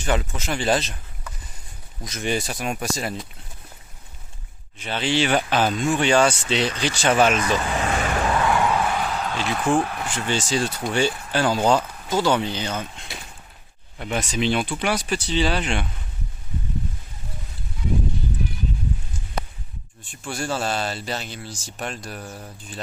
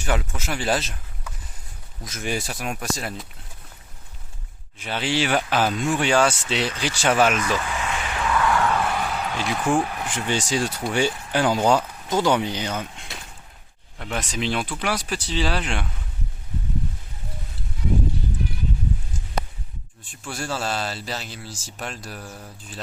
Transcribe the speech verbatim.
vers le prochain village où je vais certainement passer la nuit. J'arrive à Murias de Richavaldo et du coup je vais essayer de trouver un endroit pour dormir. Ah bah c'est mignon tout plein ce petit village. Je me suis posé dans l'albergue municipale de, du village.